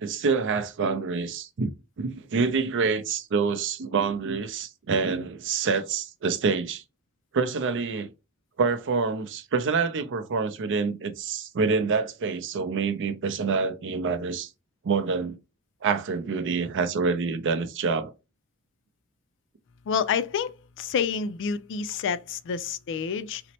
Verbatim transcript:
it still has boundaries. Beauty creates those boundaries and sets the stage. Personally performs personality performs within its within that space. So maybe personality matters more than after beauty has already done its job. Well, I think saying beauty sets the stage